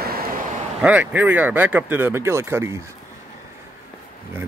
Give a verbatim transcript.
Alright, here we are, back up to the McGillicuddies.